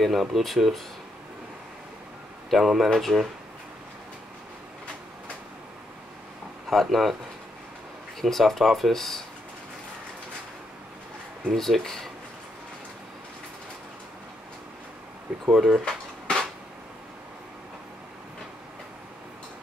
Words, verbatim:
and uh, Bluetooth download manager, Hotnut, Kingsoft Office, music, recorder,